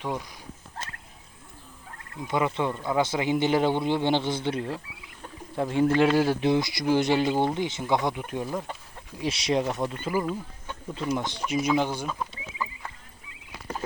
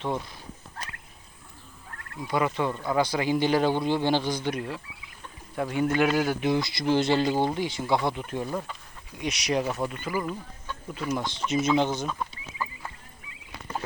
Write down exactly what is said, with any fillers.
doktor, imparator ara sıra Hindilere vuruyor, beni kızdırıyor. Tabi Hindilerde de dövüşçü bir özellik olduğu için kafa tutuyorlar. Eşeğe kafa tutulur mu? Tutulmaz. Cimcime kızım.